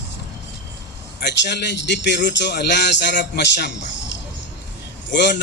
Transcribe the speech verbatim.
I challenge D P Ruto alias Arap Mashamba. Wewe